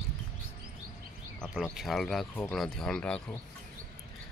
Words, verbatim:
अपना ख्याल रखो, अपना ध्यान रखो।